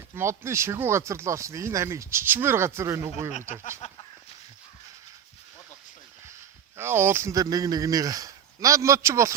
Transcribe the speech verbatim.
Модны шигүү газар л орсон. Энэ харин иччмээр газар байна уу юу гэж бодож. Аа уулан дээр нэг нэгнийг наад мод ч болох